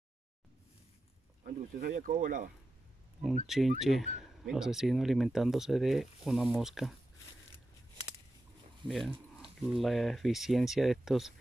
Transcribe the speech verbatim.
¿Usted sabía cómo volaba? Un chinche Mira. asesino alimentándose de una mosca. Bien, la eficiencia de estos